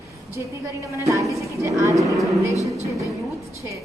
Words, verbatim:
જેથી કરીને મને લાગે છે કે જે આજની જનરેશન છે, જે યુથ છે,